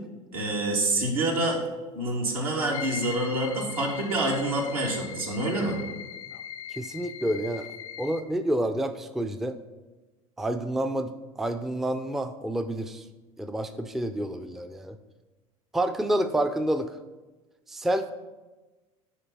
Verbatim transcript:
Ee, sigaranın sana verdiği zararlarda farklı bir aydınlatma yaşattı sana, öyle mi? Kesinlikle öyle. Yani ona ne diyorlardı ya psikolojide? Aydınlanma, aydınlanma olabilir. Ya da başka bir şey de diyor olabilirler yani. Farkındalık, farkındalık. Self